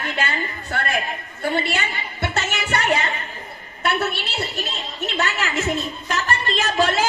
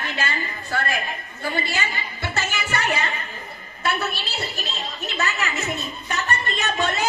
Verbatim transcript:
dan sore. Kemudian pertanyaan saya, kangkung ini ini ini banyak di sini. Kapan Lia boleh